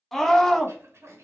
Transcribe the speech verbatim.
Oh!